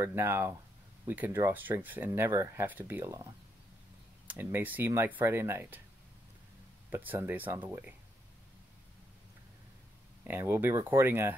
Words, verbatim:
Now we can draw strength and never have to be alone. It may seem like Friday night, but Sunday's on the way. And we'll be recording a